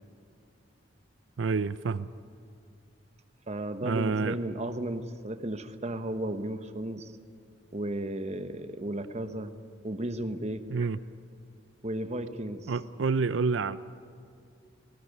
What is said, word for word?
ايوه فاهم. فده بالنسبة لي آه من أعظم المسلسلات اللي شفتها، هو وجيم اوف ثرونز و... ولاكازا وبريزون بريك امم وفايكنجز. قول لي قول لي عن